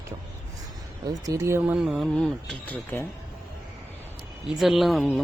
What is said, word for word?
அது தெரியாமல் நானும் நட்டுட்ருக்கேன். இதெல்லாம்